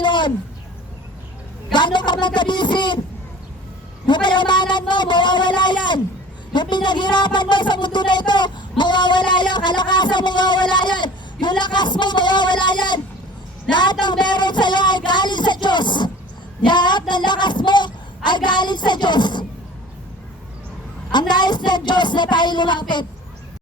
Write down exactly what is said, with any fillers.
Gano'n ka man kabisin, yung kayamanan mo, mawawala yan. Yung pinaghirapan mo sa mundo na ito, mawawala yan. Kalakasan mo, mawawala yan. Yung lakas mo, mawawala yan. Lahat ng meron sa'yo ay galing sa Diyos. Lahat ng lakas mo ay galing sa Diyos. Ang nais ng Diyos na tayo lumapit.